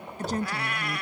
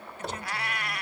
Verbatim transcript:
A gentleman